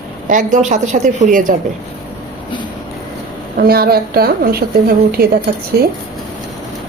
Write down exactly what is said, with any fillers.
একদম সাথে সাথে ফুরিয়ে যাবে। আমি আরও একটা আমি সত্যিভাবে উঠিয়ে দেখাচ্ছি।